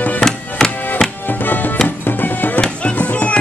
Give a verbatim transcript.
(no speech)